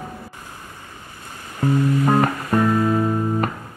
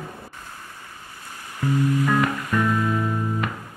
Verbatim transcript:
(no speech)